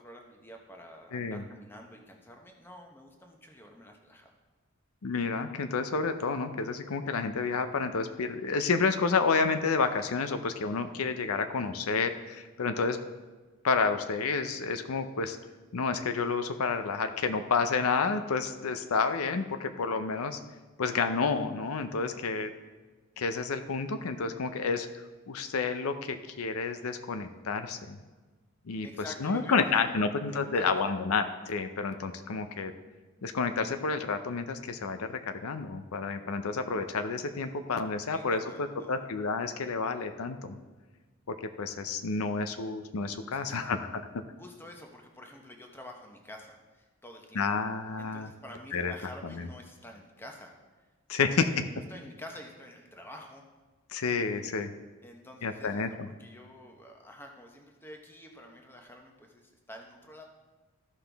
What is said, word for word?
horas al día para andar Sí. caminando y cansarme. No, me gusta mucho llevármela relajado. Mira, que entonces sobre todo, ¿no? Que es así como que la gente viaja para entonces pier eh, siempre es cosa, obviamente, de vacaciones o, pues, que uno quiere llegar a conocer, pero entonces para usted es es como, pues, no, es que yo lo uso para relajar, que no pase nada, pues está bien, porque por lo menos, pues ganó, ¿no? Entonces que que ese es el punto, que entonces como que es usted lo que quiere es desconectarse. Y, pues, no Exacto, yo desconectarse, no, pues, no de abandonar, sí, pero entonces como que desconectarse por el rato mientras que se vaya recargando, para para entonces aprovechar de ese tiempo para donde sea, por eso, pues, otras ciudades que le vale tanto, porque, pues, es no es su no es su casa. justo eso, porque, por ejemplo, yo trabajo en mi casa todo el tiempo. Entonces, Ah, para qué mí pereza relajarme no también. es estar en mi casa. Sí, Estoy en mi casa y estoy en el trabajo. sí, sí, y Entonces hasta es en eso, eso. porque yo, ajá, como siempre estoy aquí, para mí relajarme, pues, es estar en otro lado.